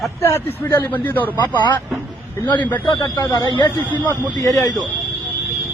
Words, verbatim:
ಹತ್ತೆ ಹತ್ತು ಸ್ಪೀಡ್ ಅಲ್ಲಿ ಬಂದಿದ್ದವರು ಪಾಪ. ಇಲ್ಲಿ ನೋಡಿ ಮೆಟ್ರೋ ಕಟ್ತಾ ಇದ್ದಾರೆ. A C Srinivasa Murthy area ಇದು.